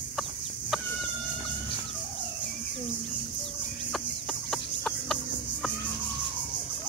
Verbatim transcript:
(no speech)